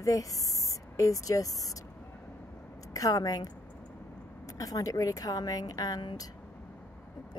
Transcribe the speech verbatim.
This is just calming. I find it really calming, and